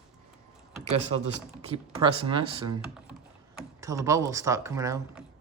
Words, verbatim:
I guess I'll just keep pressing this and until the bubbles stop coming out.